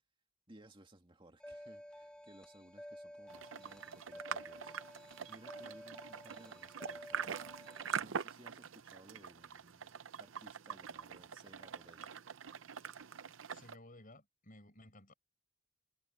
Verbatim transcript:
diez veces mejor que, que los álbumes que son como más como recopilatorios. Mira que hay un par de artistas. No sé si has escuchado de un artista llamado Sega Bodega. Sega Bodega me, me encantó.